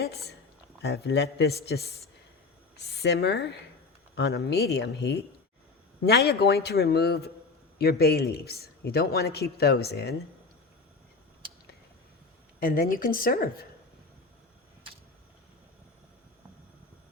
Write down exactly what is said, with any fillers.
I've let this just simmer on a medium heat. Now you're going to remove your bay leaves. You don't want to keep those in. And then you can serve.